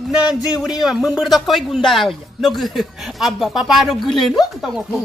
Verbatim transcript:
Nanti uri mah memberdokoi gundala ya. Nog abba papa nog guleno ketemu.